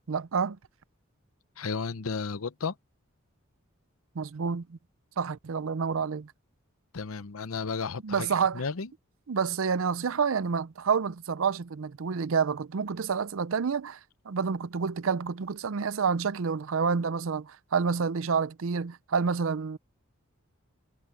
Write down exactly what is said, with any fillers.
لا. حيوان ده قطة؟ مظبوط. صح كده، الله ينور عليك. تمام، انا بقى احط حاجة بس في ح... دماغي. بس يعني نصيحة، يعني ما تحاول ما تتسرعش في انك تقول الإجابة. كنت ممكن تسأل أسئلة تانية. بدل ما كنت قلت كلب، كنت ممكن تسألني أسئلة عن شكل الحيوان ده مثلا. هل مثلا ليه شعر كتير؟ هل مثلا